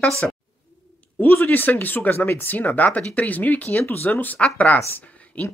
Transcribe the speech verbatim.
Citação. O uso de sanguessugas na medicina data de três mil e quinhentos anos atrás.